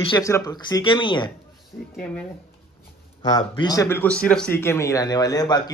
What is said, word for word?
B shape सिर्फ C K में ही है, सीके में हाँ बी शेप बिल्कुल सिर्फ सीके में ही रहने वाले हैं, बाकी